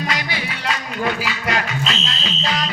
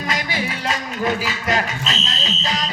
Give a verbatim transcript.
விலங்குடித்த